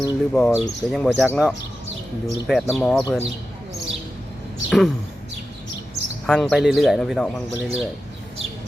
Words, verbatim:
หรือบ่ก็ยังบ่จักเนาะอยู่แพทย์น้ำหมอเพิ่น พังไปเรื่อยๆเนาะพี่น้องพังไปเรื่อยๆ